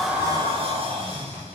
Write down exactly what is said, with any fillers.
(no speech)